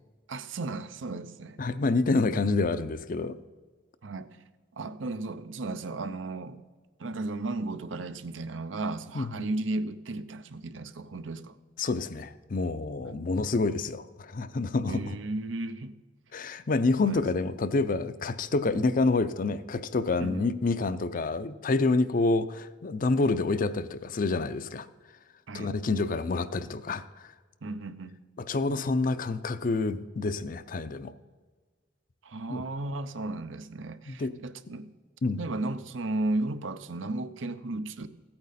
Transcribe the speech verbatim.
あ、そうなん、そうですね。はい。まあ似たような感じではあるんですけど。はい。あ、でもそう、そうなんですよ。あの、なんかそのマンゴーとかライチみたいなのが、その量うん。り売りで売ってるって話も聞いたんですか？本当ですか？そうですね。もう、ものすごいですよ。あへの、え。まあ日そう本とかでも、なんですね。例えば柿とか、田舎の方行くとね、柿とかみ、うん。みかんとか、大量にこう、段ボールで置いてあったりとかするじゃないですか。はい。隣近所からもらったりとか。うんうんうん。まあ、ちょうどそんな感覚ですね、タイでも。うん。はあ、そうなんですね。で、じゃあつうん。例えば、なんかその、ヨーロッパだとその南国系のフルーツ